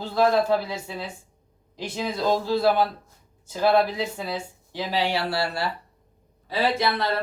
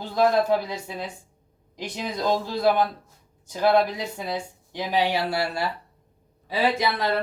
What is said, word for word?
Buzluğa da atabilirsiniz. İşiniz olduğu zaman çıkarabilirsiniz yemeğin yanlarına. Evet canlarım.